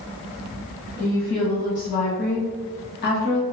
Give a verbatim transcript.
Do you feel the lips vibrate? After a